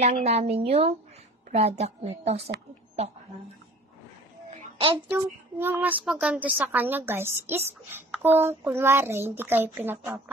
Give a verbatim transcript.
lang namin yung product nito sa TikTok. And yung, yung mas maganda sa kanya guys is kung kunwari hindi kayo pinapapa